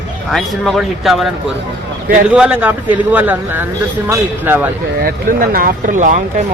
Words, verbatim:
ఆయన సినిమా కూడా హిట్ అవ్వాలని కోరుకుంటున్నాం. తెలుగు వాళ్ళం కాబట్టి తెలుగు వాళ్ళు అందరి సినిమాలు హిట్ అవ్వాలి. ఎట్లుందన్న ఆఫ్టర్ లాంగ్ టైం